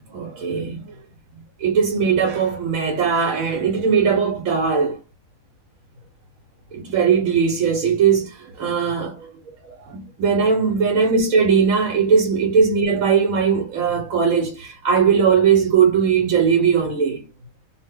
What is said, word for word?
Okay. It is made up of maida and it is made up of dal. It's very delicious. It is uh, when I'm when I'm studying, na, it is it is nearby my uh, college. I will always go to eat jalebi only.